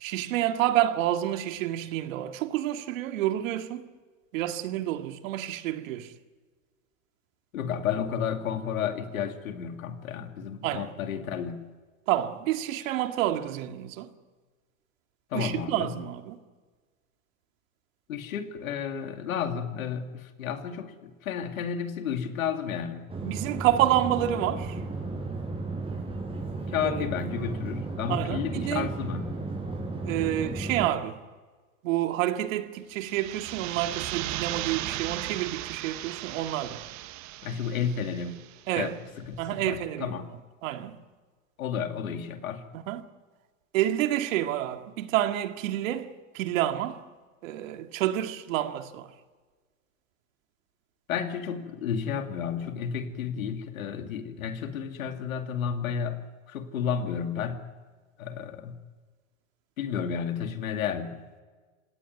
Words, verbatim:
Şişme yatağı ben ağzımla şişirmişliğim de var. Çok uzun sürüyor, yoruluyorsun. Biraz sinir de oluyorsun ama şişirebiliyorsun. Yok abi ben o kadar konfora ihtiyaç duymuyorum kampta yani. Bizim Aynen. montlar yeterli. Tamam. Biz şişme matı alırız yanımıza. Tamam Işık abi. lazım abi. Işık e, lazım. E, ya aslında çok fener, fenerimsi bir ışık lazım yani. Bizim kafa lambaları var. Kafi bence götürür. Ama Aynen. pilli bir, bir şarjı var. E, şey abi. Bu hareket ettikçe şey yapıyorsun. Onun arkasında dinamo gibi bir şey. Onu çevirdikçe şey yapıyorsun. Onlar da. İşte bu el feneri. Evet. Aha, el feneri. Tamam. Aynen. O da, o da iş yapar. Aha. Elde de şey var abi. Bir tane pilli, pilli ama e, çadır lambası var. Bence çok şey yapmıyor abi. Çok efektif değil. E, değil. Yani çadır içerisinde zaten lambaya çok kullanmıyorum ben. E, bilmiyorum yani taşımaya değer mi?